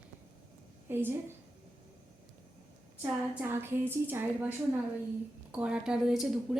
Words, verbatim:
এই যে চা চা খেয়েছি, চায়ের বাসন আর ওই কড়াটা রয়েছে দুপুরে